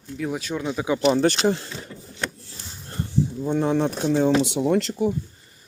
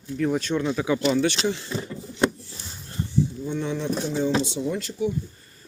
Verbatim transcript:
Біла-чорна така пандочка. Вона на тканевому салончику.